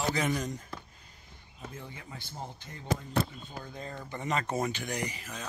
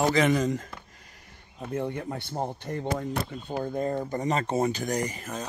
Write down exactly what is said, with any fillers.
and I'll be able to get my small table I'm looking for there, but I'm not going today. I